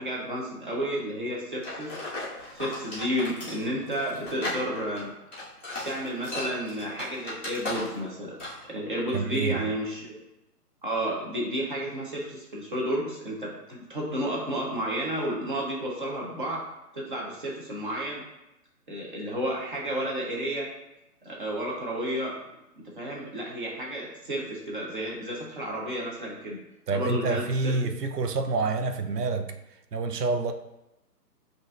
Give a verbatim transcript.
حاجه ادفانسد قوي اللي هي ستيبس. ستيبس دي ان انت بتقدر تعمل مثلا حاجه زي الايربودز مثلا. الايربودز دي يعني مش اه دي دي حاجه اسمها ستيبس في السوليد وركس. انت بتحط نقط نقط معينه والنقط دي توصلها ببعض تطلع بالستيبس المعين اللي هو حاجه ولا دائريه ولا كرويه، انت فاهم؟ لا هي حاجه سيرفيس كده زي زي سطح العربيه مثلا كده. طيب برضه انت بتعمل في ستيبس. في كورسات معينة في دماغك ناوي ان شاء الله